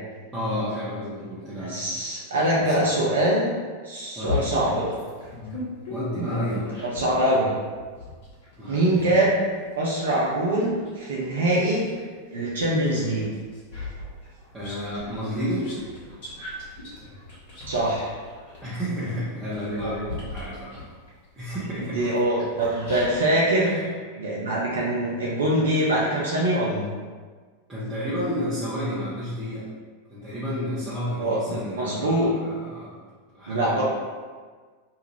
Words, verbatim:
اه حلو ده، ممكن تلعب. اسالك بقى سؤال، سؤال ودي صعب بقى. ودي معايا. سؤال صعب قوي. مين جاب اسرع جون في نهائي الشامبيونز ليج؟ آه مالديني. صح. انا المعلومة دي اه طب فاكر يعني بعد كان الجون جه بعد كام ثانية ولا؟ كان تقريبا ثواني، ما عداش دقيقة. كان تقريبا سبعة وتلاتين اه ثانية، مظبوط. آه حاجة لا كده.